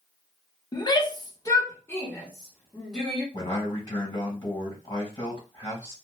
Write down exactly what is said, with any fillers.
Mister Penis, do you... When I returned on board, I felt half